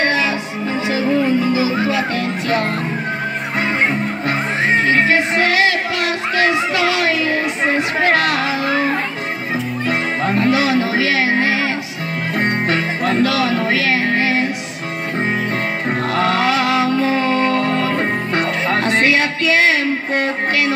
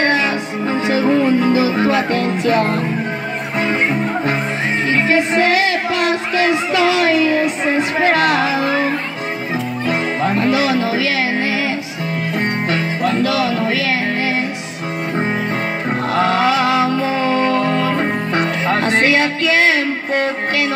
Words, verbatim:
un segundo tu atención y que sepas que estoy desesperado cuando no vienes, cuando no vienes, amor. Hacía tiempo que no